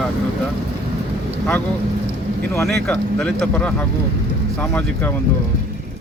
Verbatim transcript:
ವಿರುದ್ಧ ಹಾಗೂ ಇನ್ನು ಅನೇಕ ದಲಿತ ಪರ ಹಾಗೂ ಸಾಮಾಜಿಕ ಒಂದು